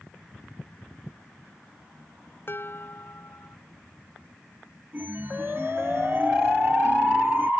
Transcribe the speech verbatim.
(no speech)